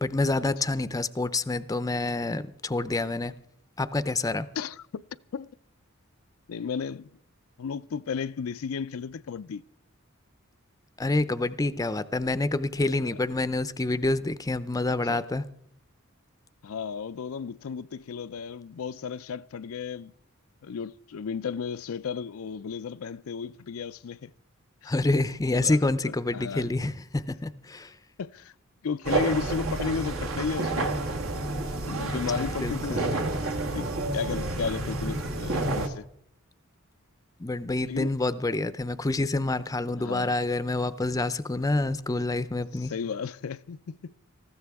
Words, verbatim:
But मैं ज़्यादा अच्छा नहीं था स्पोर्ट्स में, तो मैं छोड़ दिया मैंने। आपका कैसा रहा? नहीं, मैंने हम लोग तो पहले एक तो देसी गेम खेलते थे, कबड्डी। अरे कबड्डी क्या बात है, मैंने कभी खेली नहीं, बट मैंने उसकी वीडियोस देखी हैं, मज़ा बड़ा आता है। हाँ, वो तो एकदम गुत्थम गुत्ती खेल होता है यार, बहुत सारे शर्ट फट गए। जो विंटर में स्वेटर वो ब्लेजर पहनते वो भी फट गया उसमें। अरे ये ऐसी कौन सी कबड्डी हाँ, खेली है? क्यों खेलेंगे, दूसरे को पकड़ेंगे तो फटना ही है उसमें। बीमारी पड़ती थी सर, क्या कर क्या करते थे इस वजह से। बट भाई लेकिन दिन बहुत बढ़िया थे, मैं खुशी से मार खा लूँ हाँ, दोबारा अगर मैं वापस जा सकूँ ना स्कूल लाइफ में अपनी। सही बात है।